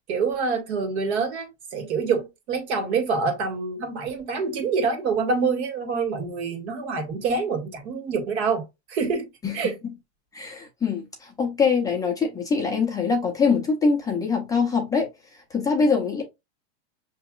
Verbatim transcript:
Kiểu, ơ, thường người lớn á sẽ, kiểu, giục lấy chồng lấy vợ tầm hăm bảy, hăm tám, hăm chín gì đó, nhưng mà qua ba mươi á thôi mọi người nói hoài cũng chán rồi cũng chẳng giục nữa đâu. Ừm, ô kê, đấy, nói chuyện với chị là em thấy là có thêm một chút tinh thần đi học cao học đấy. Thực ra bây giờ nghĩ